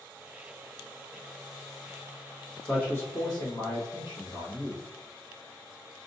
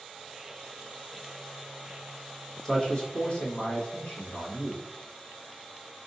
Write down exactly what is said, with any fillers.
Such as forcing my attention on you.